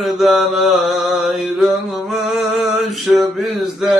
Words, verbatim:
ayrılmış bizden.